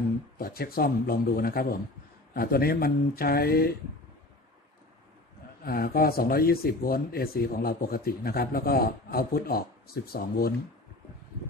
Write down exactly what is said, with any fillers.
ตรวจเช็คซ่อมลองดูนะครับผมตัวนี้มันใช้ก็สองร้อยยี่สิบโวลต์ เอ ซี ของเราปกตินะครับแล้วก็เอาพุทออกสิบสองโวลต์